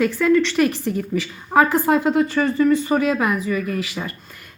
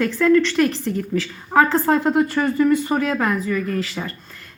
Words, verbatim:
seksen üçte ikisi gitmiş. Arka sayfada çözdüğümüz soruya benziyor gençler.